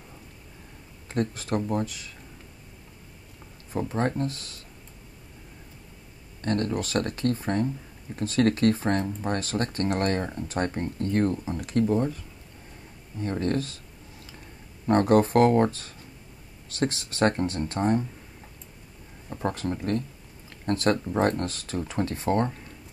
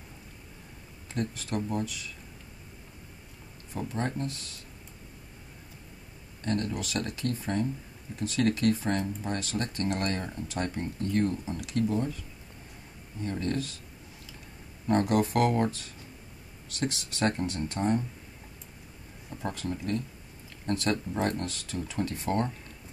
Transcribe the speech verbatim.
Click the stopwatch for brightness, and it will set a keyframe. You can see the keyframe by selecting a layer and typing U on the keyboard. Here it is. Now go forward six seconds in time, approximately, and set the brightness to twenty-four.